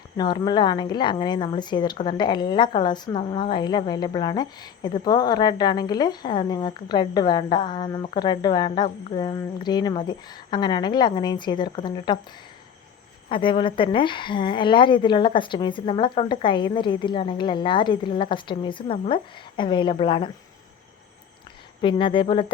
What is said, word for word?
Normal ആണെങ്കിൽ അങ്ങനെ നമ്മൾ ചെയ്തെടുക്കുന്നുണ്ട്. എല്ലാ കളേഴ്സും നമ്മളെ കയ്യിൽ അവൈലബിൾ ആണ്. ഇതിപ്പോൾ റെഡ് ആണെങ്കിൽ നിങ്ങൾക്ക് റെഡ് വേണ്ട, നമുക്ക് റെഡ് വേണ്ട, ഗ്രീന് മതി, അങ്ങനെയാണെങ്കിൽ അങ്ങനെയും ചെയ്തെടുക്കുന്നുണ്ട് കേട്ടോ. അതേപോലെ തന്നെ എല്ലാ രീതിയിലുള്ള കസ്റ്റമൈസും നമ്മളെ കൊണ്ട് കഴിയുന്ന രീതിയിലാണെങ്കിൽ എല്ലാ രീതിയിലുള്ള കസ്റ്റമൈസും നമ്മൾ അവൈലബിൾ ആണ്. പിന്നെ അതേപോലെ